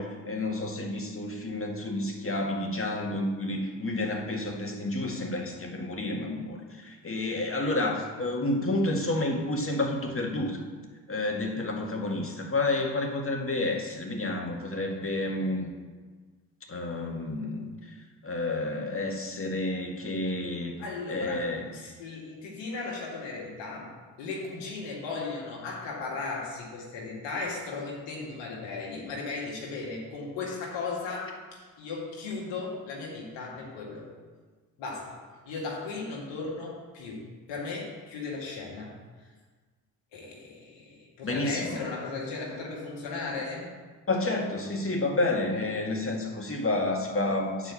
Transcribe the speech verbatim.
e non so se hai visto il film sugli schiavi di Django in cui lui, lui viene appeso a testa in giù e sembra che stia per morire, ma non muore. E allora, eh, un punto insomma in cui sembra tutto perduto eh, de- per la protagonista. Quale, quale potrebbe essere? Vediamo, potrebbe mm, ehm, eh, essere che Allora, eh, s- il Titina ha lasciato un'eredità, le cugine vogliono accaparrarsi questa eredità estromettendo Maribei. Maribei dice: bene, con questa cosa io chiudo la mia vita nel pueblo. Basta, io da qui non torno più. Per me chiude la scena. E potrebbe essere benissimo. una cosa del genere, potrebbe funzionare? Ma certo, sì, sì, va bene, eh, nel senso così va, si va, si